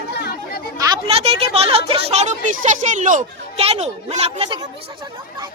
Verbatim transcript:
আপনাদেরকে বলা হচ্ছে স্বরূপ বিশ্বাসের লোক, কেন? মানে আপনাদের